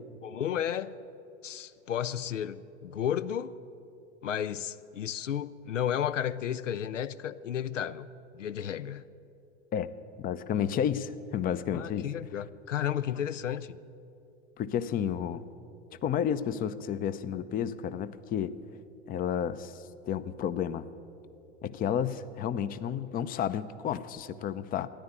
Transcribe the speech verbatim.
O comum é, posso ser gordo, mas isso não é uma característica genética inevitável, via de regra. É, basicamente é isso. Basicamente ah, é que isso. Legal. Caramba, que interessante. Porque assim, o... tipo, a maioria das pessoas que você vê acima do peso, cara, não é porque elas têm algum problema. É que elas realmente não, não sabem o que comem. Se você perguntar